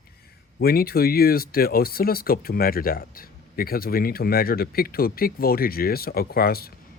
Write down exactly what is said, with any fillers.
We need to use the oscilloscope to measure that, because we need to measure the peak-to-peak voltages across